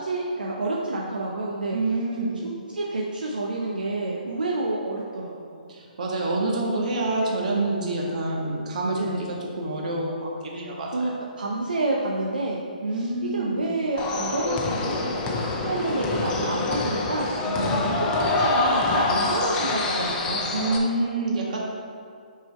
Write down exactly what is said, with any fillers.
사실 그러니까 어렵진 않더라고요. 근데 음. 김치, 배추 절이는 게 의외로 어렵더라고요. 맞아요. 어느 정도 해야 절였는지 약간 감을 잡기가 네. 쪼끔 어려운 것 같긴 해요. 맞아요. 저는 밤새 봤는데 이게 음. 왜 안 절여지지? 시간이 안 맞으니까 좀 더 잘 절여지더라고요. 음. 약간